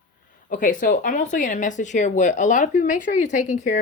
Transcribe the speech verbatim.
Okay, so I'm also getting a message here with a lot of people. Make sure you're taking care